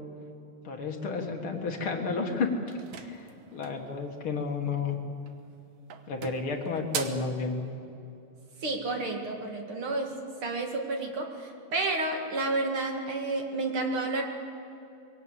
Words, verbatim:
Para esto hacen tanto escándalo. La verdad es que no, no. Preferiría comer pollo más bien. Sí, correcto, correcto. No, es, sabe súper rico. Pero la verdad, eh, me encantó hablar